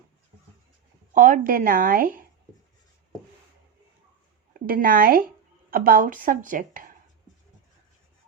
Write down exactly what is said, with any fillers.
or deny deny about subject.